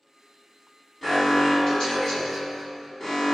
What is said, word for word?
(no speech)